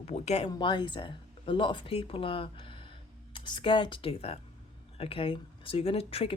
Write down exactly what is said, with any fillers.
we're getting wiser. A lot of people are scared to do that, okay? So you're going to trigger